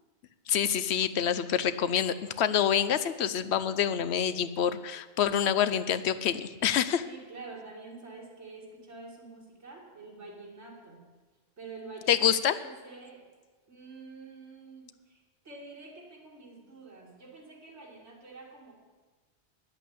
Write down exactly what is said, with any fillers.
Sí, sí, sí, te la súper recomiendo. Cuando vengas, entonces vamos de una a Medellín por, por un aguardiente antioqueño. Sí, claro, también sabes que he escuchado de su música, el vallenato, pero el ¿Te vallenato gusta? pensé, mm, te diré que tengo mis dudas. Yo pensé que el vallenato era como